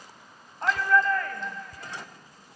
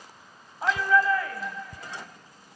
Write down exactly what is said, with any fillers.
Are you ready?